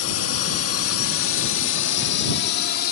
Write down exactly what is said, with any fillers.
(no speech)